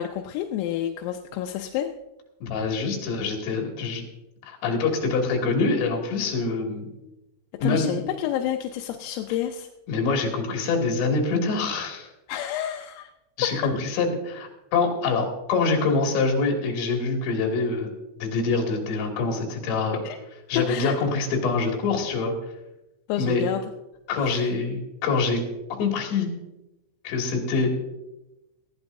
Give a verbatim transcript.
Mal compris, mais comment, comment ça se fait? Bah, juste, euh, j'étais, je- à l'époque, c'était pas très connu, et en plus, euh, Attends, mais je savais même, pas qu'il y en avait un qui était sorti sur D S. mais moi, j'ai compris ça des années plus tard. J'ai compris ça quand, alors, quand j'ai commencé à jouer et que j'ai vu qu'il y avait euh, des délires de délinquance, et cetera, j'avais bien compris que c'était pas un jeu de course, tu vois. Non, je Mais regarde. quand j'ai, quand j'ai compris que c'était